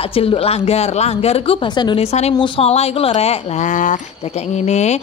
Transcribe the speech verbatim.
Celuk langgar, langgar iku bahasa Indonesiane musola iku lho rek. Lah, kayak ngene.